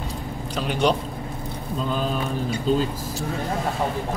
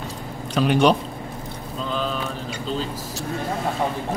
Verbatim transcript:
isang linggo? Mga, ano, two weeks.